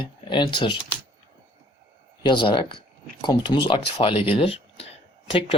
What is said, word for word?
Enter yazarak komutumuz aktif hale gelir. Tekrar